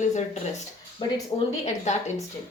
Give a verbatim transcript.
is at rest, but it's only at that instant.